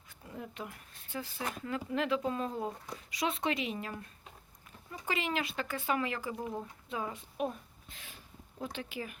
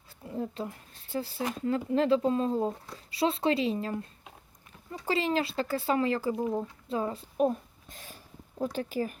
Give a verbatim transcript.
це все не допомогло. Що з корінням? Ну, коріння ж таке саме, як і було зараз. О, отаке